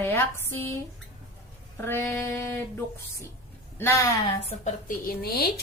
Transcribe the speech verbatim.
reaksi reduksi. Nah, seperti ini.